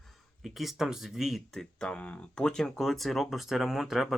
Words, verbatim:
якісь там звіти. Там. Потім, коли ти робиш цей ремонт, треба